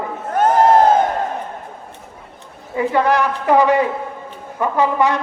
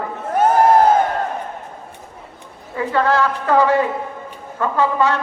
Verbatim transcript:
এই জায়গায় আসতে হবে সকল